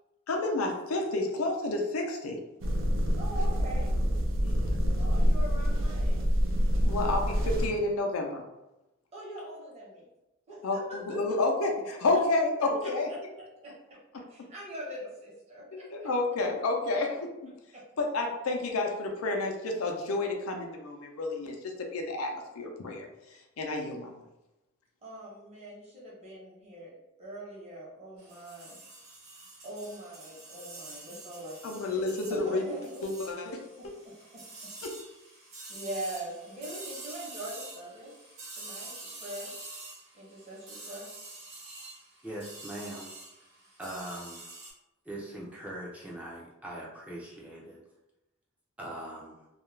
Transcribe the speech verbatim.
I'm in my fifties, closer to sixty. Oh, okay. Oh, you're around my age. Well, I'll be fifty-eight in November. Oh, you're older than me. Oh, okay, okay, okay. I'm your little sister. Okay, okay. But I thank you guys for the prayer, and it's just a joy to come in the room. It really is, just to be in the atmosphere of prayer. And I yield my life. Oh, man, you should have been here earlier. Oh, my. Oh, my. Oh, my. That's all I I'm going to listen to the replay. Yeah. Really, did you enjoy the service tonight? The prayer, intercessory prayer? Yes, ma'am. Um, it's encouraging. I, I appreciate it. Um,